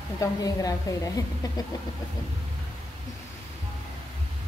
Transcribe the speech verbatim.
trong kia ra khi đấy